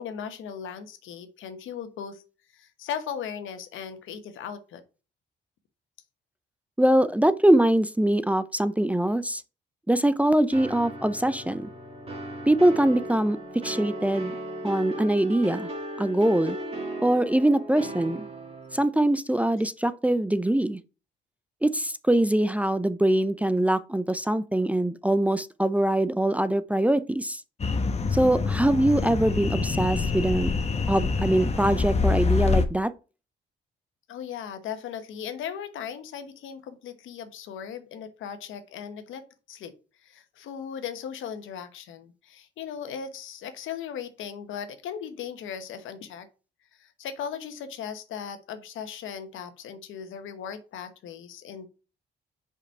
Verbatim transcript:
an emotional landscape can fuel both self awareness and creative output. Well, that reminds me of something else, the psychology of obsession. People can become fixated on an idea, a goal, or even a person, sometimes to a destructive degree. It's crazy how the brain can lock onto something and almost override all other priorities. So, have you ever been obsessed with an ob- I mean project or idea like that? Oh, yeah, definitely. And there were times I became completely absorbed in a project and neglected sleep, food, and social interaction. You know, it's exhilarating, but it can be dangerous if unchecked. Psychology suggests that obsession taps into the reward pathways in